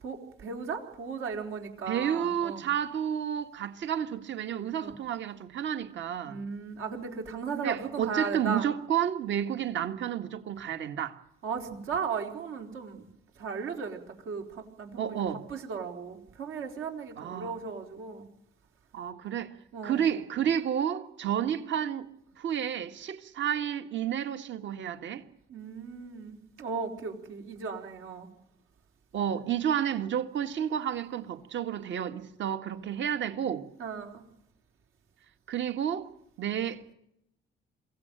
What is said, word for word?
보, 배우자? 보호자 이런 거니까. 어. 배우자도 같이 가면 좋지. 왜냐면 응. 의사소통하기가 좀 편하니까. 음, 아, 근데 그 당사자가 근데 무조건 가야 어쨌든 된다? 무조건 외국인 남편은 무조건 가야 된다. 아, 진짜? 아, 이거는 좀 잘 알려줘야겠다. 그 바- 어, 남편분이 어. 바쁘시더라고. 평일에 시간 내기 좀 아, 어려우셔가지고. 아, 그래. 어. 그리, 그리고 전입한 후에 십사 일 이내로 신고해야 돼. 음, 어, 오케이, 오케이. 이 주 안에요. 어, 이 주 안에 무조건 신고하게끔 법적으로 되어 있어. 그렇게 해야 되고, 어, 그리고 내